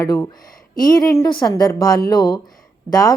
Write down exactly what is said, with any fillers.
ఈ రెండు సందర్భాల్లో దావీదు